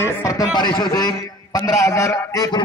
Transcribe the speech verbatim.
प्रथम पारितोषिक पंधरा हजार एक